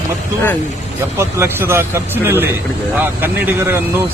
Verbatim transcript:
ಮತ್ತು ಎಪ್ಪತ್ತು ಲಕ್ಷದ ಖರ್ಚಿನಲ್ಲಿ ಆ ಕನ್ನಡಿಗರನ್ನು